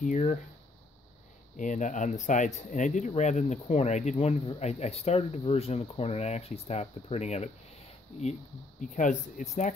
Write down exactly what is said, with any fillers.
here and uh, on the sides, and I did it rather than the corner. I did one. I, I started a version in the corner, and I actually stopped the printing of it because it's not